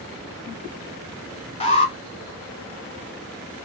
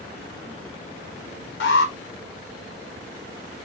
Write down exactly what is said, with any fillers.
Thank you.